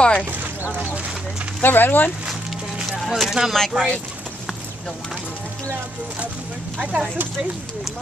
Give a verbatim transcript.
car? The red one? Well, it's not my car. The one I'm using. I got six stations.